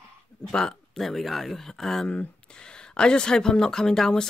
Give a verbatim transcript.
But there we go. Um, I just hope I'm not coming down with